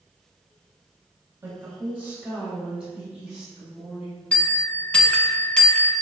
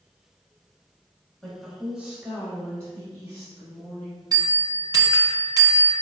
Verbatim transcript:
Like the whole sky wanted to be east in the morning.